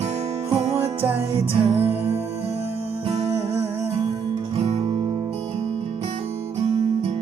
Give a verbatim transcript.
หัวใจเธอ